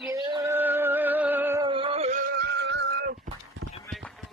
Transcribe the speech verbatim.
you.